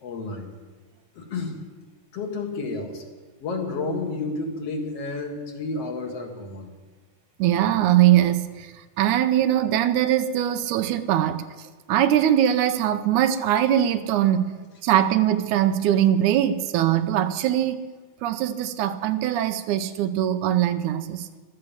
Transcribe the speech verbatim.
online. Total chaos. One wrong YouTube click and three hours are gone. Yeah, yes. And you know, then there is the social part. I didn't realize how much I relieved on chatting with friends during breaks uh, to actually process the stuff until I switched to the online classes.